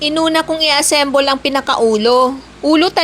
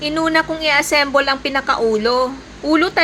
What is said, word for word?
Inuna kong i-assemble ang pinakaulo. Ulo